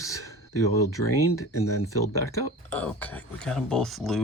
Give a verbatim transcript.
The oil drained and then filled back up. Okay, we got them both loose.